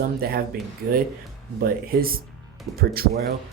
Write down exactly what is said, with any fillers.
some that have been good, but his portrayal